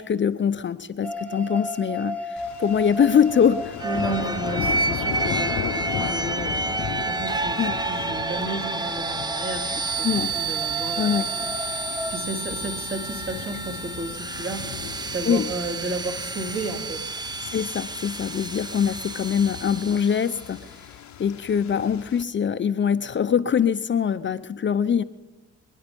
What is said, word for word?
Que de contraintes. Je sais pas ce que tu en penses, mais heu, pour moi, il y a pas photo. Oui, non, pour moi aussi, c'est sûr que là, quand je verrai, heu, Mmh. jamais je reviendrai en arrière. Je suis trop Non. contente de l'avoir, Ouais, heu ouais. puis c'est ce cette satisfaction, je pense que toi aussi tu l'as, d'avoir, Oui. heu, de l'avoir sauvé, en fait. C'est ça, c'est ça, de se dire qu'on a fait quand même un bon geste et que, bah, en plus, heu, ils vont être reconnaissants, heu, bah, toute leur vie.